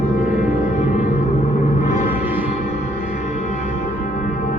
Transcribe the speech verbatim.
(no speech)